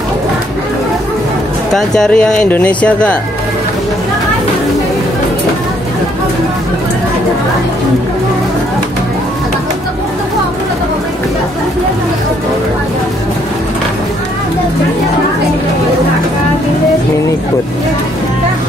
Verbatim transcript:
Kak, cari yang Indonesia, Kak. Mini food.